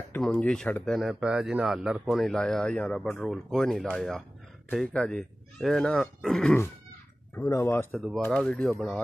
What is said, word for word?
मुंजी छड़ते ने पे जिन्हें हलर को नहीं लाया या रबड़ रोल को नहीं लाया। ठीक है जी, ये ना उन्होंने वास्ते दोबारा वीडियो बना